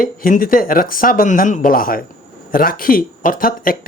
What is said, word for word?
হিন্দিতে রক্ষাবন্ধন বলা হয়। রাখি অর্থাৎ একটি